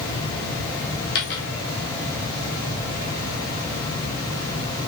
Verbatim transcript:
(no speech)